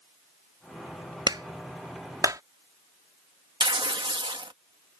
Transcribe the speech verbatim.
(no speech)